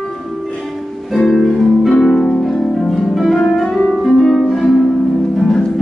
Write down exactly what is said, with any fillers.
(no speech)